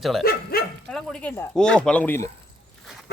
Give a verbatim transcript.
ഓ വെള്ളം കുടിക്കില്ല.